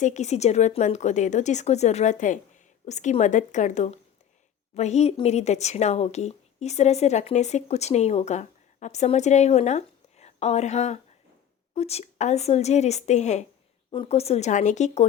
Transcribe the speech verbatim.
से किसी ज़रूरतमंद को दे दो, जिसको ज़रूरत है उसकी मदद कर दो, वही मेरी दक्षिणा होगी। इस तरह से रखने से कुछ नहीं होगा, आप समझ रहे हो ना। और हाँ, कुछ अनसुलझे रिश्ते हैं, उनको सुलझाने की कोशिश